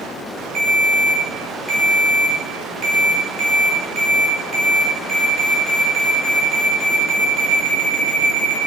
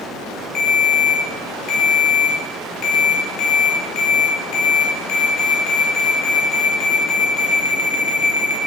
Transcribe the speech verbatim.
(no speech)